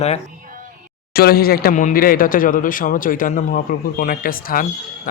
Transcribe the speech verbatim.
চলে এসেছি একটা মন্দিরে। এটা হচ্ছে যতদূর সম্ভব চৈতন্য মহাপ্রভুর কোনো একটা স্থান।